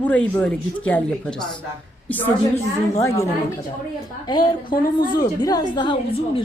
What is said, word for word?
Burayı böyle git gel yaparız. İstediğimiz uzunluğa gelene kadar. Eğer kolumuzu biraz daha uzun bir